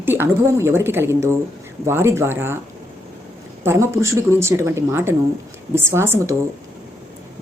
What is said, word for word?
ఈ అనుభవం ఎవరికి కలిగిందో వారి ద్వారా పరమపురుషుడి గురించినటువంటి మాటను విశ్వాసముతో